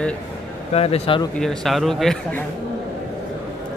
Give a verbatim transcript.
कह रहे शाहरुख ये शाहरुख है।